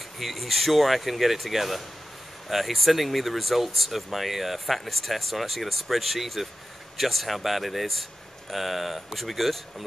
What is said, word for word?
he, he's sure I can get it together. Uh, he's sending me the results of my uh, fatness test, so I'll actually get a spreadsheet of just how bad it is, uh, which will be good. I'm